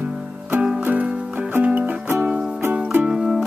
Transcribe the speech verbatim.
(no speech)